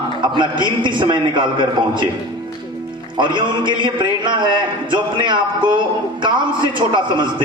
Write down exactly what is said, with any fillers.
अपना कीमती समय निकालकर पहुंचे। और ये उनके लिए प्रेरणा है जो अपने आप को काम से छोटा समझते